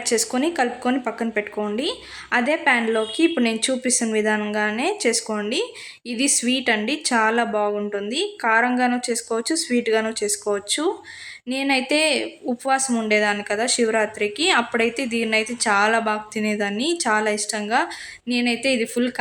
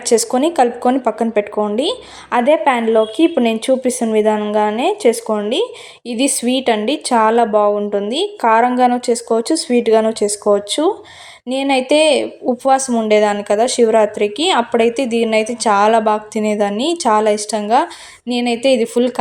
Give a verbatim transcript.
చేసుకొని కలుపుకొని పక్కన పెట్టుకోండి. అదే ప్యాన్లోకి ఇప్పుడు నేను చూపిస్తున్న విధంగానే చేసుకోండి. ఇది స్వీట్ అండి, చాలా బాగుంటుంది. కారంగానూ చేసుకోవచ్చు, స్వీట్గానూ చేసుకోవచ్చు. నేనైతే ఉపవాసం ఉండేదాన్ని కదా శివరాత్రికి, అప్పుడైతే దీన్ని అయితే చాలా బాగా తినేదాన్ని, చాలా ఇష్టంగా. నేనైతే ఇది ఫుల్